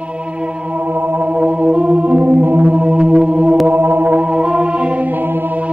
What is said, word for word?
(no speech)